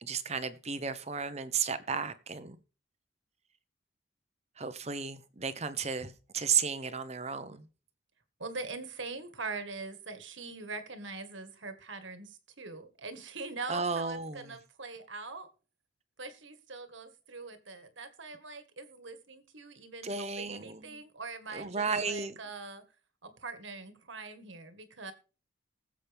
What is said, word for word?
just kind of be there for them and step back, and hopefully they come to to seeing it on their own. Well, the insane part is that she recognizes her patterns too, and she knows how it's Oh, gonna play out, but she still goes through with it. That's why I'm like, is listening to you even helping dang. anything, or am I just like Right. a a partner in crime here? Because